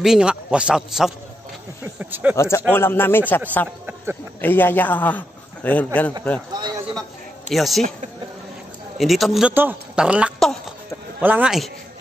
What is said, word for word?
Sabihin nyo nga, wasap-sap. Ulam namin, sap-sap. Eh, yaya, ah. Ayun, ganun. Iyo, si. Hindi to to, tarlak to. Wala nga eh.